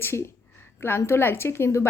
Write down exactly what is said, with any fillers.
ক্লান্ত লাগছে কিন্তু